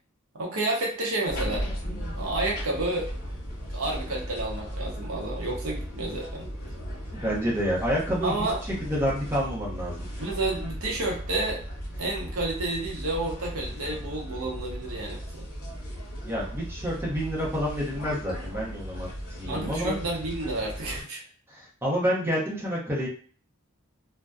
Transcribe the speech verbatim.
Ama kıyafette şey mesela, ayakkabı harbi kaliteli almak lazım bazen. Yoksa gitmiyor zaten. Bence de ya. Ayakkabı Ama hiçbir şekilde dandik almaman lazım. mesela tişörtte en kaliteli değil de orta kalite bol bulunabilir yani. Ya bir tişörte bin lira falan verilmez zaten. Ben de ona mantıksızım. Ama tişörtten bin lira artık. Ama ben geldim Çanakkale'ye.